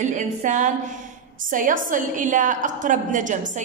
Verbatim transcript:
الإنسان سيصل إلى أقرب نجم.